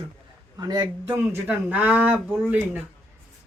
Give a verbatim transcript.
মানে একদম যেটা না বললেই না।